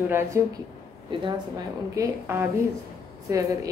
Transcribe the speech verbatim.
जो राज्यों की विधानसभाएं उनके आधी से अगर